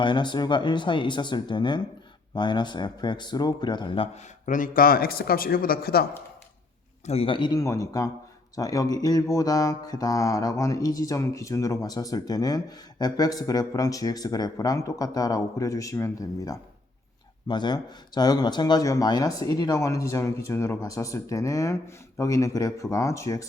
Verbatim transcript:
마이너스 일과 일 사이에 있었을 때는 마이너스 에프엑스로 그려달라. 그러니까 x값이 일보다 크다. 여기가 일인 거니까 자 여기 일보다 크다라고 하는 이 지점 기준으로 봤었을 때는 에프엑스 그래프랑 지엑스 그래프랑 똑같다라고 그려주시면 됩니다. 맞아요? 자 여기 마찬가지로 마이너스 일이라고 하는 지점을 기준으로 봤었을 때는 여기 있는 그래프가 지엑스